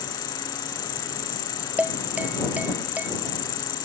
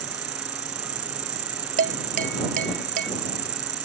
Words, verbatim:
(no speech)